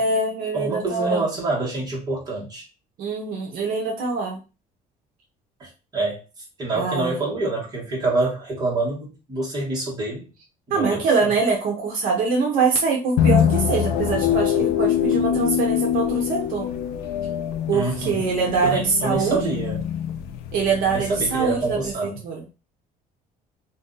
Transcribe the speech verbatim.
É, ele Alguma ainda tá coisa lá. relacionada, gente importante. Uhum, ele ainda tá lá. É, sinal que não Ai. evoluiu, né? Porque ficava reclamando do serviço dele. Ah, Meu mas Deus do aquilo, céu. né? Ele é concursado, ele não vai sair por pior que seja, apesar de que eu acho que ele pode pedir uma transferência para outro setor. Porque Uhum. ele é da Eu área de nem, eu nem saúde, sabia. ele é da Nem área de sabia que ele era saúde da concursado. prefeitura.